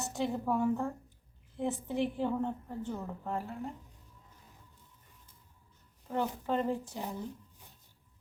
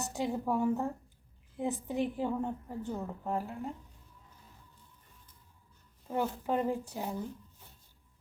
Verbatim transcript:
Stick ਪਾਉਣ ਦਾ ਇਸ ਤਰੀਕੇ ਹੁਣ ਆਪਾਂ ਜੋੜ ਪਾ ਲੈਣਾ ਪ੍ਰੋਪਰ ਵਿੱਚ ਆ ਗਈ।